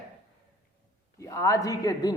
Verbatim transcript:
कि आज ही के दिन